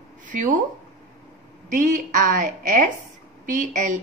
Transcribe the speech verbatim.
few, D I S P L